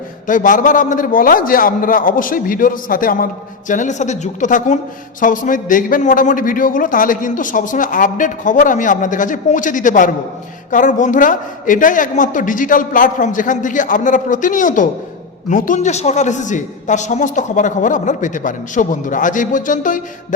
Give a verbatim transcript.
তবে বারবার আপনাদের বলা যে আপনারা অবশ্যই ভিডিওর সাথে আমার চ্যানেলের সাথে যুক্ত থাকুন, সবসময় দেখবেন মোটামুটি ভিডিওগুলো, তাহলে কিন্তু সবসময় আপডেট খবর আমি আপনাদের কাছে পৌঁছে দিতে পারবো। কারণ বন্ধুরা, এটাই একমাত্র ডিজিটাল প্ল্যাটফর্ম যেখান থেকে আপনারা প্রতিনিয়ত নতুন যে সরকার এসেছে তার সমস্ত খবরাখবর আপনারা পেতে পারেন। সো বন্ধুরা, আজ এই পর্যন্তই।